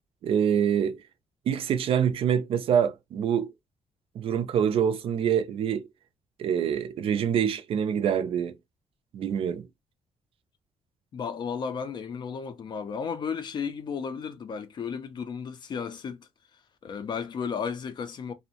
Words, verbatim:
Eee, ilk seçilen hükümet mesela bu durum kalıcı olsun diye bir eee, rejim değişikliğine mi giderdi? Bilmiyorum. Va- Vallahi ben de emin olamadım abi. Ama böyle şey gibi olabilirdi belki. Öyle bir durumda siyaset e, belki böyle Isaac Asimov